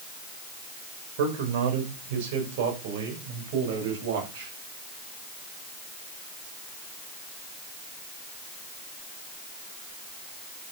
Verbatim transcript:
Parker nodded his head thoughtfully and pulled out his watch.